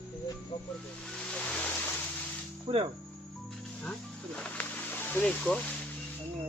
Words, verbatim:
Udah. Hah? Udah. Udah kok.